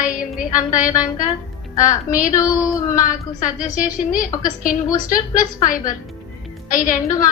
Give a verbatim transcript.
అయ్యింది. అంత అయినాక మీరు మాకు సజెస్ట్ చేసింది ఒక స్కిన్ బూస్టర్ ప్లస్ ఫైబర్, ఈ రెండు